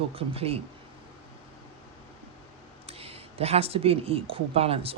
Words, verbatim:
complete. There has to be an equal balance